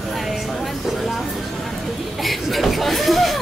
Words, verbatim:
I want to laugh until the end because